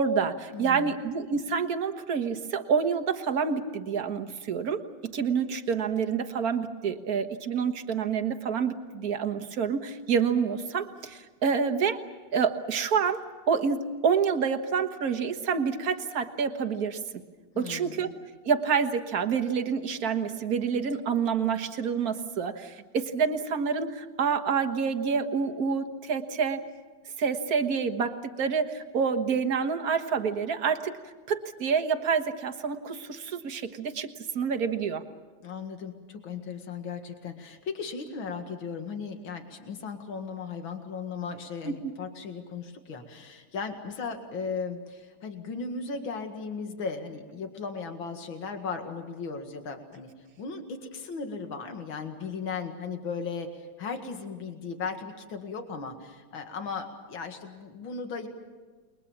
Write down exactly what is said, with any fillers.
Orada. Yani, bu İnsan Genom Projesi on yılda falan bitti diye anımsıyorum. iki bin üç dönemlerinde falan bitti. Eee, iki bin on üç dönemlerinde falan bitti diye anımsıyorum yanılmıyorsam. Eee, ve, eee, şu an o iz on yılda yapılan projeyi sen birkaç saatte yapabilirsin. O çünkü Hımm. yapay zekâ, verilerin işlenmesi, verilerin anlamlaştırılması, eskiden insanların A, A, G, G, U, U, T, T, S, S diye baktıkları o D N A'nın alfabeleri artık pıt diye yapay zekâ sana kusursuz bir şekilde çıktısını verebiliyor. Anladım. Çok enteresan gerçekten. Peki şeyi de merak ediyorum, hani, yani, şimdi insan klonlama, hayvan klonlama, işte, Hı hani, hı. farklı şeyleri konuştuk ya. Yani, mesela, eee, hani, günümüze geldiğimizde, hani, yapılamayan bazı şeyler var, onu biliyoruz ya da, hani, bunun etik sınırları var mı? Yani bilinen, hani, böyle herkesin bildiği, belki bir kitabı yok ama, eee, ama ya, işte, bu bunu da